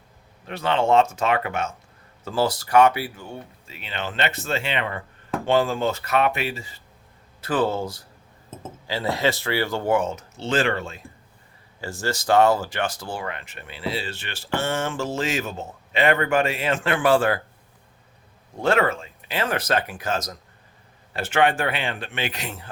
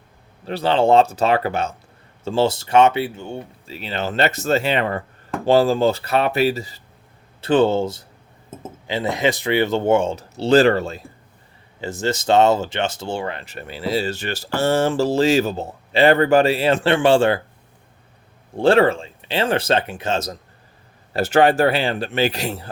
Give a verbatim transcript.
there's not a lot to talk about. The most copied, you know, next to the hammer, one of the most copied tools in the history of the world, literally, is this style of adjustable wrench. I mean, it is just unbelievable. Everybody and their mother, literally, and their second cousin, has tried their hand at making